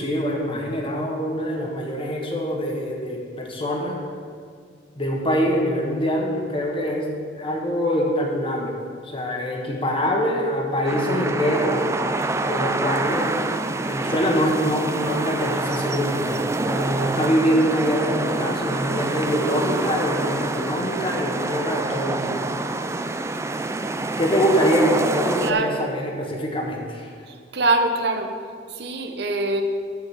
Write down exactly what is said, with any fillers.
Sí, bueno, me ha generado uno de los mayores éxodos de, de personas de un país a nivel mundial, creo que es algo incalculable, o sea, equiparable a países enteros en los cuales Venezuela no, no, no reconoce ese grupo, no está viviendo una guerra como tal, sino en forma ideológica, en forma económica, en forma de todo. ¿Qué te gustaría, qué te gustaría Claro, saber específicamente? claro, claro. Sí, eh,